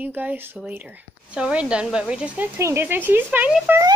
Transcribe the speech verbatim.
You guys later. So we're done, but we're just gonna clean this and she's finding for us.